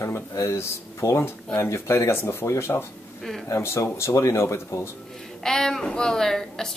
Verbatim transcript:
tournament is Poland. Um, you've played against them before yourself. Mm. Um, so, so what do you know about the Poles? Um, well, they're a